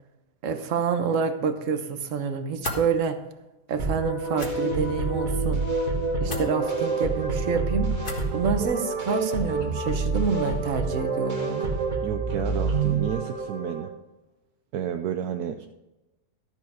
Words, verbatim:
e, falan olarak bakıyorsun sanıyordum. Hiç böyle efendim farklı bir deneyim olsun, İşte rafting yapayım, şu yapayım. Bunlar seni sıkar sanıyordum. Şaşırdım bunları tercih ediyor olmana. Yok ya, rafting niye sıksın beni? Ee, böyle hani